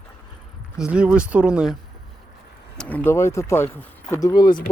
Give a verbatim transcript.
з лівої сторони. Давайте так, подивились